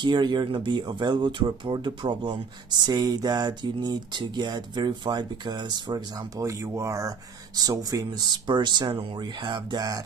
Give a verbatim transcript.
here you're gonna be available to report the problem. Say that you need to get verified because, for example, you are so famous person, or you have that